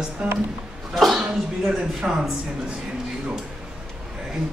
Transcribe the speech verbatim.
Kazakhstan is bigger than France in, in Europe. In